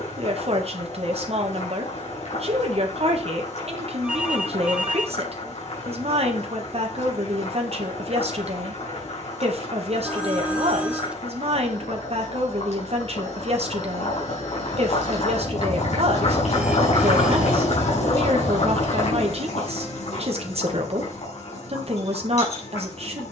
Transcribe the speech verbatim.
You are fortunately a small number, but you and your party inconveniently increase it." His mind went back over the adventure of yesterday. If of yesterday it was, his mind went back over the adventure of yesterday. If of yesterday it was, very nice. The miracle wrought by my genius, which is considerable. Something was not as it should